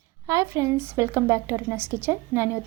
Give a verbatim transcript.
Hi friends, welcome back to ಅರುಣಾಸ್ kitchen. ನಾನು